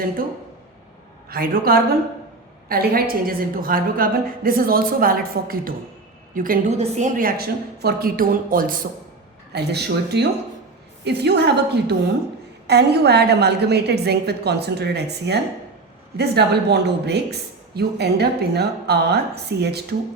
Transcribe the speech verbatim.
into hydrocarbon. Aldehyde changes into hydrocarbon. This is also valid for ketone. You can do the same reaction for ketone also. I'll just show it to you. If you have a ketone and you add amalgamated zinc with concentrated HCl, this double bond O breaks. You end up in a R C H two